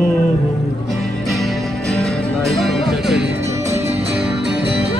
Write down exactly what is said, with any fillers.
हो हो लाईव्ह तुमच्या चॅनलचं